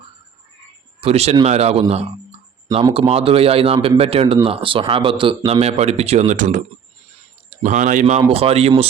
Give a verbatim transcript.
പുരുഷന്മാരാകുന്ന നമുക്ക് മാതൃകയായി നാം പിൻപറ്റേണ്ടുന്ന സ്വഹാബത്ത് നമ്മെ പഠിപ്പിച്ചു തന്നിട്ടുണ്ട്. മഹാനായ ഇമാം ബുഖാരിയും മുസ്ലിം